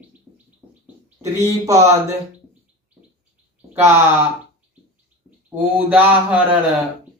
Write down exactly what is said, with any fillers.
त्रिपद का उदाहरण